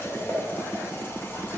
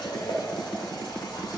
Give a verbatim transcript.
(no speech)